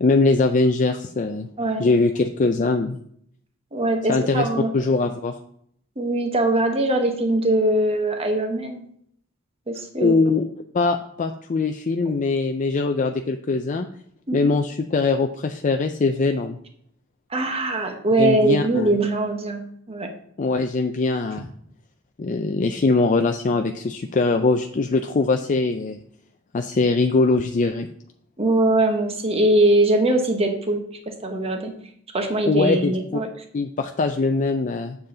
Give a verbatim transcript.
Et même les Avengers, euh, Ouais. j'ai vu quelques-uns, mais Ouais, ça est-ce que intéresse pas t'as... toujours à voir. Oui, t'as regardé genre les films de Iron Man aussi ou pas? Euh, pas, pas tous les films, mais, mais j'ai regardé quelques-uns. Mais mon super-héros préféré, c'est Venom. Ah, J'aime ouais, bien, lui, il est vraiment bien. Ouais. ouais, j'aime bien euh, les films en relation avec ce super-héros. Je, je le trouve assez, assez rigolo, je dirais. Ouais, moi aussi. Et j'aime bien aussi Deadpool. Je sais pas si t'as regardé. Franchement, il Ouais, est... Deadpool, Ouais. il partage le même, euh,